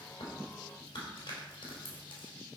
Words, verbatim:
(no speech)